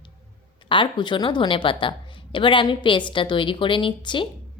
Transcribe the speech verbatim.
আর কুচনো ধনেপাতা। এবার আমি পেস্টটা তৈরি করে নিচ্ছি।